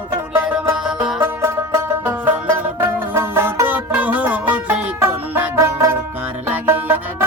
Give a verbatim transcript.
ফুলের মালা